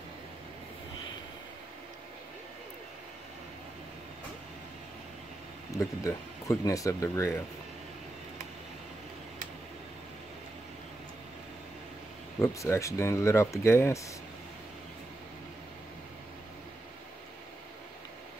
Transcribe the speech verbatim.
Look at the quickness of the rev. Whoops, accidentally lit off the gas.